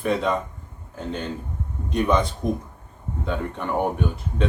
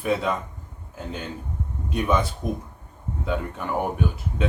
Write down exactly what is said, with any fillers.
further and then give us hope that we can all build. The